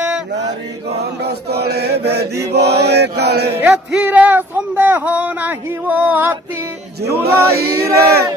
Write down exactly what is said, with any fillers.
नारी गंडस्थले भेदिब एकाले एथिरे सन्देह नाही ओ हाती जुलाई रे।